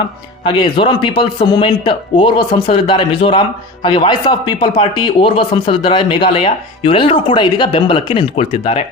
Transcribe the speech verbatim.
ಹಾಗೆ ಝೋರಂ people's movement ಓರ್ವ ಸಂಸದರಿದ್ದಾರೆ ಮಿಜೋರಾಂ, ಹಾಗೆ ವಾಯ್ಸ್ ಆಫ್ ಪೀಪಲ್ ಪಾರ್ಟಿ ಓರ್ವ ಸಂಸದರಿದ್ದಾರೆ ಮೇಘಾಲಯ. ಇವರೆಲ್ಲರೂ ಕೂಡ ಇದೀಗ ಬೆಂಬಲಕ್ಕೆ ನಿಂತ್ಕೊಳ್ತಿದ್ದಾರೆ.